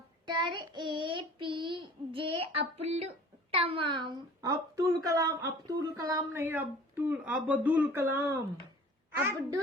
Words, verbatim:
Doctor A P जे अब्दुल कलाम। अब्दुल कलाम, अब्दुल कलाम नहीं, अब्दुल अब्दुल कलाम। अब्दुल